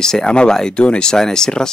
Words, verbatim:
amaba ay doonaysaa inay si